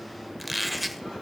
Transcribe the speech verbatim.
(no speech)